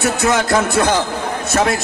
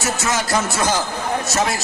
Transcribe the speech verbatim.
চুয়াকান্ত সাবেক